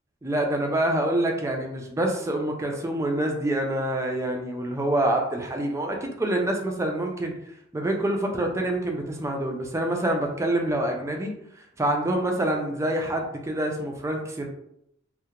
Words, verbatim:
لا ده انا بقى هقول لك، يعني مش بس ام كلثوم والناس دي، انا يعني واللي هو عبد الحليم، هو اكيد كل الناس مثلا ممكن ما بين كل فتره والتانيه ممكن بتسمع دول، بس انا مثلا بتكلم لو اجنبي، فعندهم مثلا زي حد كده اسمه فرانك